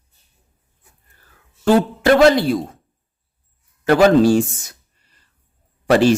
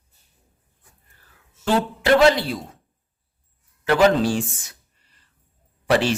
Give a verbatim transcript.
To trouble you. Trouble means